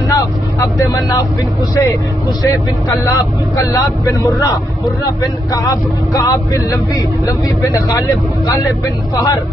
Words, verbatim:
अब्द मन्नाफ बिन कुसे, कुसे बिन कल्लाब, कल्लाब बिन मुर्रा, मुर्रा बिन काब, काब बिन लंबी, लंबी बिन गालिब, गालिब बिन फहर।